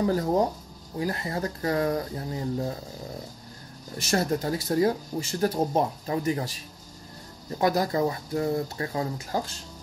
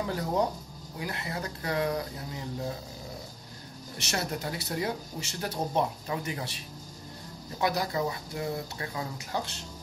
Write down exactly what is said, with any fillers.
الهواء وينحي هذاك يعني الشهده تاع الاكستيريور ويشدت غبار تاع الديكاشي. يقعد هكا واحد دقيقه ولا ما تلحقش